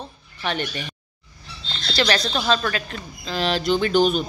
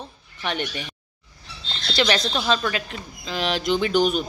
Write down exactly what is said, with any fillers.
खा लेते हैं। अच्छा, वैसे तो हर प्रोडक्ट की जो भी डोज होती